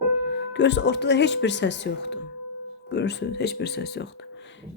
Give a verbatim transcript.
Görürsünüz, ortada heç bir səs yoxdur. Görürsünüz, heç bir səs yoxdur.